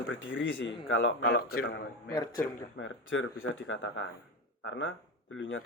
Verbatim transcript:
berdiri sih hmm, kalau kalau merger, merger merger bisa dikatakan karena dulunya